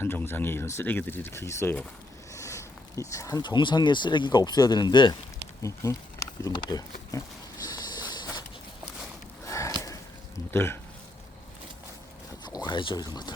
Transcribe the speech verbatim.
산 정상에 이런 쓰레기들이 이렇게 있어요. 이 산 정상에 쓰레기가 없어야 되는데 응, 응? 이런 것들 응? 이런 것들 다 두고 가야죠. 이런 것들